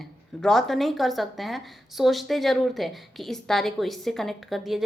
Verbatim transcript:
draw तो नहीं कर सकते हैं, सोचते ज़रूर थे कि इस तारे को इससे कनेक्ट कर दिया जाए,